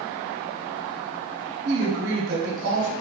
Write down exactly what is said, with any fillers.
We agreed that the offer